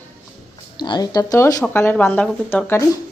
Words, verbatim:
আর এটা তো সকালের বাঁধাকপির তরকারি।